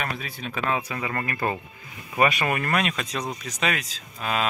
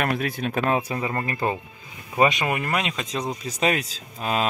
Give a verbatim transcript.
Уважаемые зрители канала Центр Магнитолог, к вашему вниманию хотелось бы представить а,